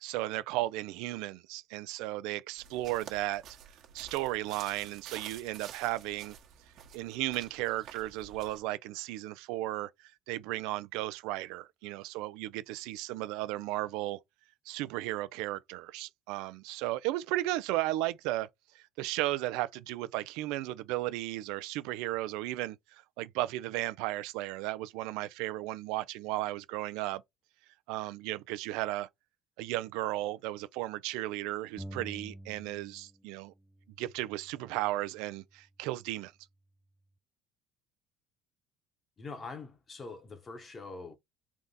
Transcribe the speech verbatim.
So they're called Inhumans, and so they explore that storyline, and so you end up having Inhuman characters, as well as, like, in season four they bring on Ghost Rider, you know, so you get to see some of the other Marvel superhero characters. Um, so it was pretty good. So I like the the shows that have to do with, like, humans with abilities or superheroes, or even like Buffy the Vampire Slayer. That was one of my favorite one watching while I was growing up. Um, you know, because you had a a young girl that was a former cheerleader who's pretty and is, you know, gifted with superpowers and kills demons. You know, I'm so the first show